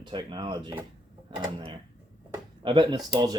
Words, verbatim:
technology on there. I bet nostalgia